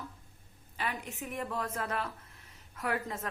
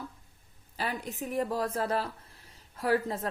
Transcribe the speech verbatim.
and इसीलिए बहुत ज़्यादा हर्ट नज़र